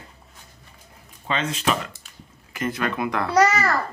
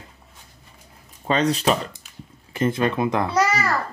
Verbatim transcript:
Quais histórias que a gente vai contar? Não!